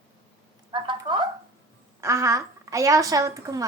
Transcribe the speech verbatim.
A taką? Aha, a ja już autokomatuję.